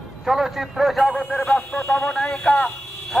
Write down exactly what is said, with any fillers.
চলচ্চিত্র জগতের ব্যস্ততম নায়িকা